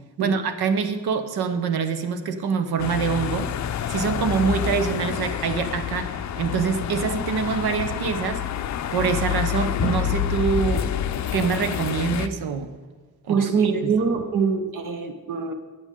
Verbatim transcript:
Bueno, acá en México son, bueno, les decimos que es como en forma de hongo. Sí son como muy tradicionales a- allá, acá. Entonces, esas sí tenemos varias piezas. Por esa razón, no sé tú qué me recomiendes o, o qué Pues mira, pides. yo, mm, eh, mm